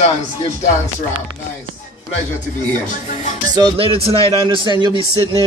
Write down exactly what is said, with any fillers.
Thanks, give thanks, Rap. Nice. Pleasure to be here. So later tonight, I understand you'll be sitting in